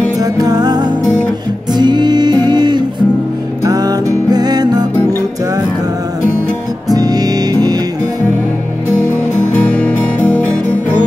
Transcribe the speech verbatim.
Mtakatifu, anapenda utakatifu.